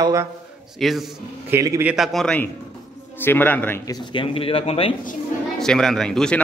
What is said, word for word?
होगा इस खेल की विजेता कौन रही? सिमरन रही। इस गेम की विजेता कौन रही? सिमरन रही। दूसरे